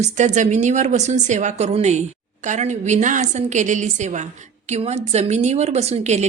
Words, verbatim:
नुसत्या जमिनीवर बसून सेवा करू नये, कारण विना आसन केलेली सेवा किंवा जमिनीवर बसून केलेली